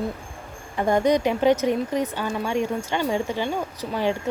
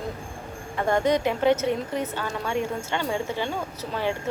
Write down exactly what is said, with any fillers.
அதாவது temperature increase ஆன மாதிரி இருந்துச்சுன்னா நம்ம எடுத்துக்கலாம்னு சும்மா எடுத்து